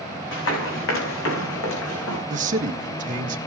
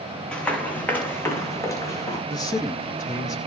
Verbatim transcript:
The city contains